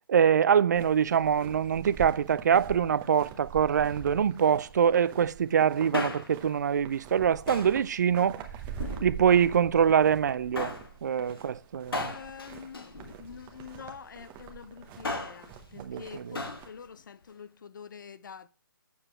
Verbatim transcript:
E almeno diciamo non, non ti capita che apri una porta correndo in un posto e questi ti arrivano perché tu non avevi visto. Allora, stando vicino, li puoi controllare meglio. Eh, questo è Ehm, no, è, è una brutta idea, una brutta perché idea. comunque loro sentono il tuo odore da